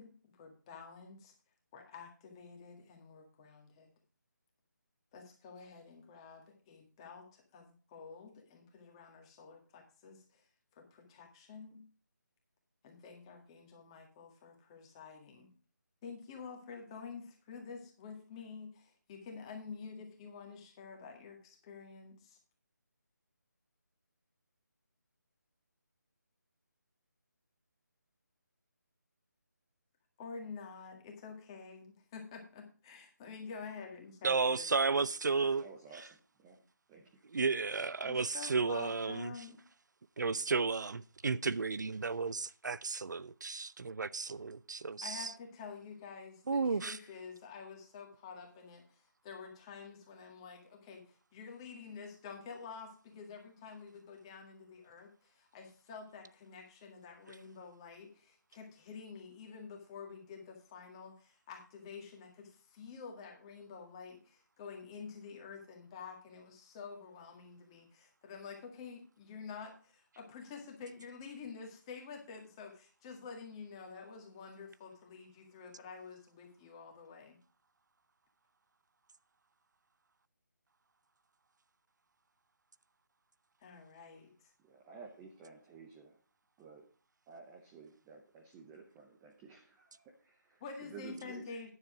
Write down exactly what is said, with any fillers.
we're balanced, we're activated, and we're grounded. Let's go ahead and grab a belt of gold and put it around our solar plexus for protection. And thank Archangel Michael for presiding. Thank you all for going through this with me. You can unmute if you want to share about your experience. Or not, it's okay. Let me go ahead and check No, this. sorry, I was still. That was awesome. Yeah, thank you. Yeah, I You're was so still. Um, welcome. I was still um integrating. That was excellent. That was excellent. That I have was. to tell you guys, the Oof. truth is, I was so caught up in it. There were times when I'm like, okay, you're leading this, don't get lost, because every time we would go down into the earth, I felt that connection and that rainbow light kept hitting me even before we did the final activation. I could feel that rainbow light going into the earth and back, and it was so overwhelming to me that I'm like, okay, you're not a participant, you're leading this, stay with it. So just letting you know, that was wonderful to lead you through it, but I was with you all the way. All right. Yeah, I have aphantasia, but I actually that actually did it for me. Thank you. What is aphantasia?